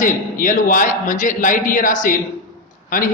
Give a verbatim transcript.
L Y म्हणजे light year असेल आणि